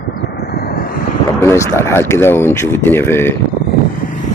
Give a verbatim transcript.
ربنا يستر الحال كده ونشوف الدنيا في